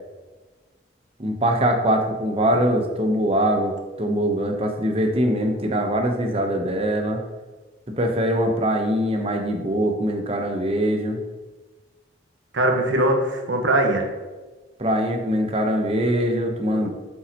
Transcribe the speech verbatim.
Um parque aquático com vários toboágua, tobogã para se divertir mesmo, tirar várias risadas dela. Tu prefere uma prainha mais de boa, comendo caranguejo, Cara, eu prefiro uma, uma praia. prainha comendo caranguejo, tomando